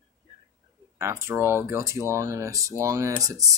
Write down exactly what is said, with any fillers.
After all, guilty longiness, longiness itself.